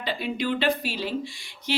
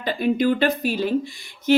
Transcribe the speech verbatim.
intuitive feeling कि